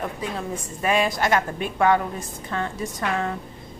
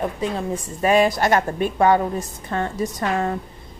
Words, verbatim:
A thing of Missus Dash. I got the big bottle this kind this time.